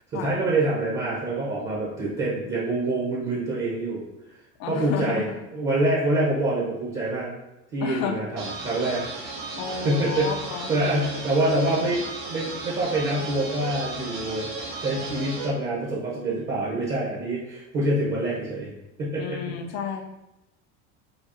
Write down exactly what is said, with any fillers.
สุดท้ายก็ไม่ได้ทำอะไรมากแล้วก็ออกมาแบบตื่นเต้นยังงงๆมึนๆตัวเองอยู่ก็ภูมิใจวันแรกวันแรกผมบอกเลยผมภูมิใจมากที่ทำงานทำครั้งแรกแต่ว่าแต่ว่าไม่ไม่ไม่ต้องไปนับรวมว่าอยู่ในชีวิตทำงานประสบความสำเร็จหรือเปล่าไม่ใช่อันนี้พูดถึงวันแรกเฉยใช่